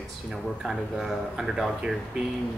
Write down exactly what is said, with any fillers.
You know, we're kind of the underdog here. Being